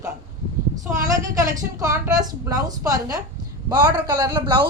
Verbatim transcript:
இருக்காங்க. ஸோ அழகு collection contrast blouse பாருங்கள், பார்டர் கலரில் ப்ளவுஸ்